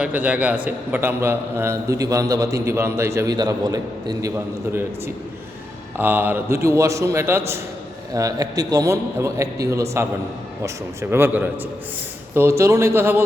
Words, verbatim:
একটা জায়গা আছে, বাট আমরা দুটি বারান্দা বা তিনটি বারান্দা হিসাবেই তারা বলে, তিনটি বারান্দা ধরে রাখছি। আর দুটি ওয়াশরুম অ্যাটাচ, একটি কমন এবং একটি হলো সার্ভেন্ট ওয়াশরুম সে ব্যবহার করা হয়েছে। তো চলুন এই কথা বল